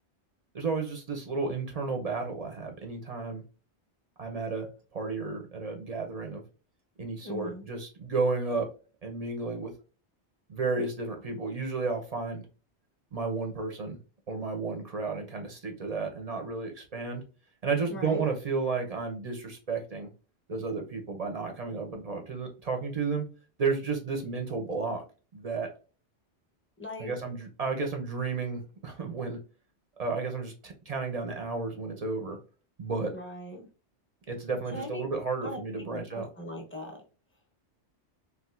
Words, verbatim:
There's always just this little internal battle I have anytime I'm at a party or at a gathering of any sort, Mhm. just going up and mingling with various different people. Usually, I'll find my one person or my one crowd and kinda stick to that and not really expand, and I just don't Right. wanna feel like I'm disrespecting those other people by not coming up and talk to the talking to them. There's just this mental block that I guess Like I'm dr I guess I'm dreaming when uh, I guess I'm just t counting down the hours when it's over, but Right. it's definitely So how just a do little you bit harder for how me to do you do branch out. something like that?